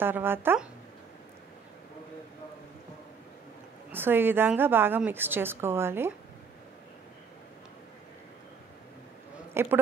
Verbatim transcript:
తర్వాత సో ఈ విధంగా బాగా మిక్స్ చేసుకోవాలి. ఇప్పుడు